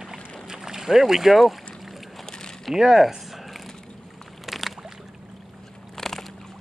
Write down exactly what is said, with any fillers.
There we go. Yes.